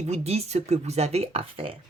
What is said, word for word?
vous dit ce que vous avez à faire.